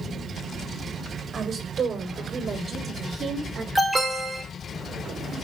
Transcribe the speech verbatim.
I was torn between my duty to him and